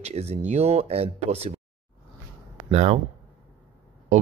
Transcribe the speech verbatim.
which is new and possible. Now